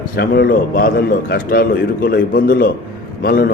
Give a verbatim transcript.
శ్రమలలో, బాధల్లో, కష్టాల్లో, ఇరుకుల్లో, ఇబ్బందుల్లో మనల్ని